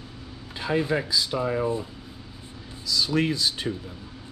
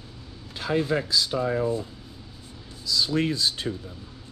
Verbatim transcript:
Tyvek style sleeves to them.